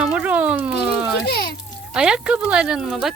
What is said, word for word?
Hamurum. Ayakkabıların mı? Bak